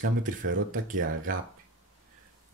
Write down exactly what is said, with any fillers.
σχετικά με τρυφερότητα και αγάπη.